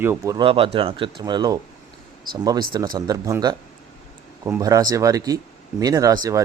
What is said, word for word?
మరియు పూర్వాభాద్ర నక్షత్రములలో సంభవిస్తున్న సందర్భంగా కుంభరాశి వారికి, మీనరాశి వారికి